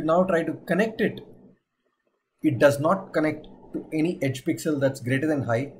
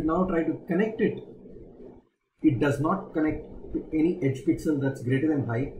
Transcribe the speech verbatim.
Now try to connect it. It does not connect to any edge pixel that's greater than height.